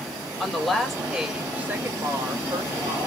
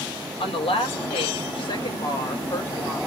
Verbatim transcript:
On the last page, second bar, first bar,